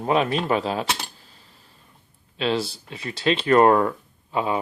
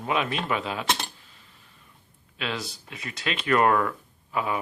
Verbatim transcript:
What I mean by that is if you take your uh,